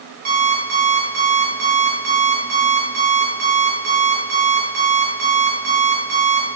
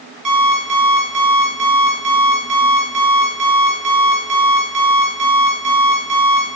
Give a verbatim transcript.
(no speech)